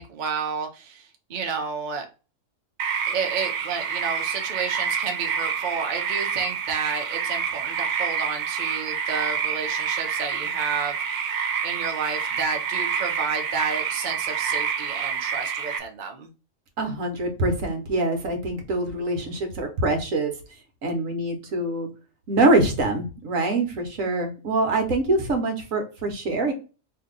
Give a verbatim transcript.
Well, you know, it it like, you know, situations can be hurtful. I do think that it's important to hold on to the relationships that you have in your life that do provide that sense of safety and trust within them. A hundred percent. Yes, I think those relationships are precious and we need to nourish them, right? For sure. Well, I thank you so much for for sharing.